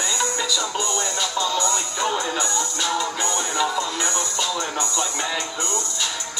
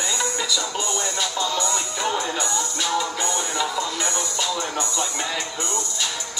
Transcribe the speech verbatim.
Bitch, I'm blowing up, I'm only going up. Now I'm going off, I'm never falling off like Mag who?